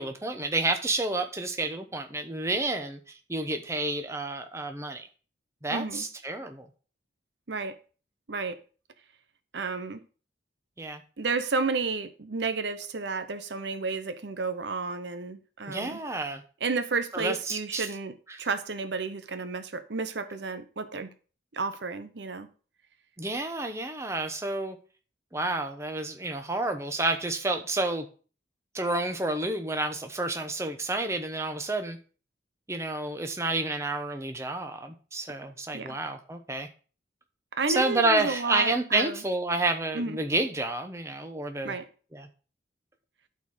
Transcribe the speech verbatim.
appointment. They have to show up to the scheduled appointment, then you'll get paid, uh, uh, money. Mhm. That's terrible. Right. Right. Um, Yeah. there's so many negatives to that. There's so many ways it can go wrong, and, um, Yeah. in the first So place, you that's shouldn't trust anybody who's gonna misrep misrepresent what they're offering, you know? Yeah, yeah. So, wow, that was, you know, horrible. So I just felt so thrown for a loop when I was first I was so excited, and then all of a sudden, you know, it's not even an hourly job. So it's like, Yeah. wow, okay. I So, know but I there's a I lot am of thankful I have a Mhm. the gig job, you know, or the Right. yeah.